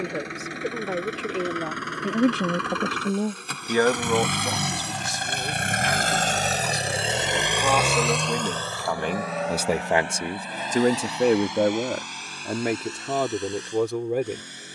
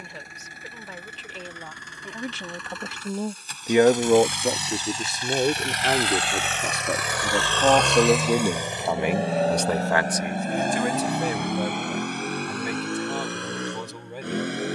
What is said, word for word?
books written by Richard A. Locke. They originally published in there. He overwrought doctors were dismayed and angered with the prospect of a parcel of women coming, as they fancied, to interfere with their work and make it harder than it was already.